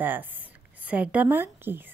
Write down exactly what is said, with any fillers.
us," said the monkeys.